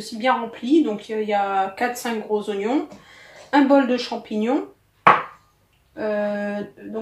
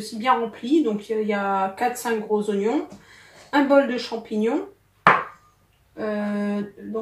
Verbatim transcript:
C'est bien rempli, donc il y a quatre cinq gros oignons, un bol de champignons, euh, donc